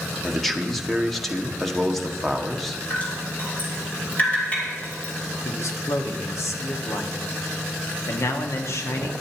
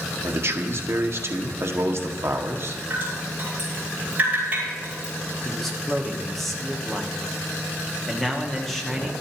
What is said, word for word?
Are the trees fairies too, as well as the flowers? He was floating in a sea of light, and now and then shining